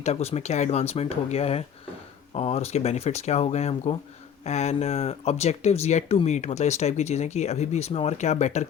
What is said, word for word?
तक उसमें क्या एडवांसमेंट हो गया है और उसके बेनिफिट्स क्या हो गए हैं हमको, and objectives yet to meet, मतलब इस टाइप की चीज़ें कि अभी भी इसमें और क्या बेटर